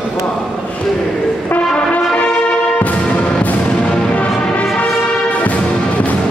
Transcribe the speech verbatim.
(no speech)